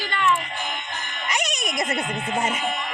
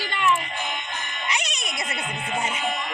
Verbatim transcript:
Ay, ay, ay, gas, gas, gas, gas.